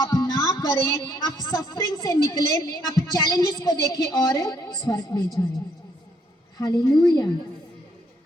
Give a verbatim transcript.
आप ना करें, आप सफरिंग से निकले, आप चैलेंजेस को देखें और स्वर्ग में जाएं। हालेलुया।